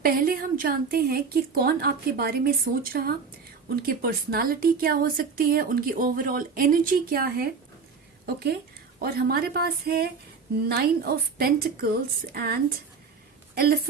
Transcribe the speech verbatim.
पहले हम जानते हैं कि कौन आपके बारे में सोच रहा, उनकी पर्सनालिटी क्या हो सकती है, उनकी ओवरऑल एनर्जी क्या है। ओके, और हमारे पास है nine of pentacles and elephant